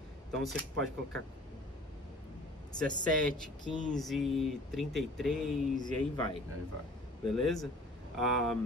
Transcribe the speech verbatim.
Então você pode colocar dezessete, quinze, trinta e três e aí vai. Aí vai. Beleza? Um,